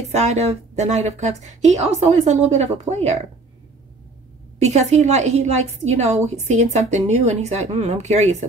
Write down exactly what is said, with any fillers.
side of the Knight of Cups, he also is a little bit of a player. Because he like he likes, you know, seeing something new, and he's like, mm, I'm curious